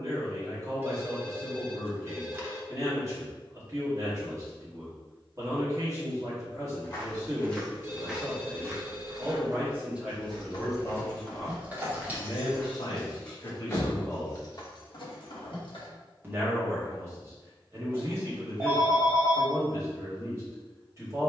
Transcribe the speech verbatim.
Ordinarily, I call myself a civil bird gazer, an amateur, a field naturalist, if you will. But on occasions like the present, I assume, with myself that is, all the rights and titles of an ornithologist or man of science, strictly so called. Narrow our houses, and it was easy for the visitor, for one visitor at least, to fall